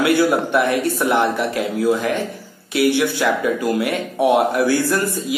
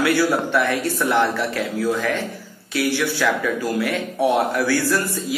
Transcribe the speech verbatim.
हमें जो लगता है कि सलाल का कैमियो है केजीएफ चैप्टर टू में, और रीजंस